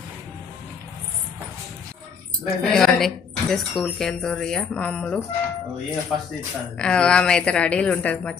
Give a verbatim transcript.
ఇవ్వండి స్కూల్కి వెళ్తారు ఇక మా అమ్మలు. ఆమె అయితే రెడీలు ఉంటుంది.